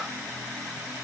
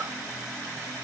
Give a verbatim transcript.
(no speech)